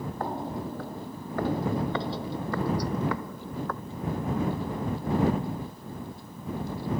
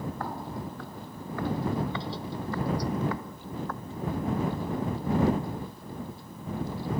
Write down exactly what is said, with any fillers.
(no speech)